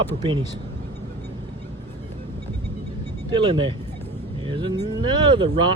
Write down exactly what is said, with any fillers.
Upper pennies. Still in there. There's another rock.